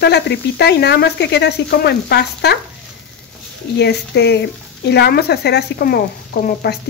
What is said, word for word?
la tripita y nada más que quede así como en pasta y este y la vamos a hacer así como como pastita.